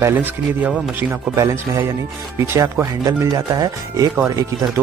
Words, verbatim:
Balance के लिए दिया हुआ, मशीन आपको बैलेंस में है या नहीं। पीछे आपको हैंडल मिल जाता है एक, और एक इधर दो